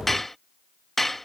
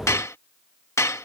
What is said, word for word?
(no speech)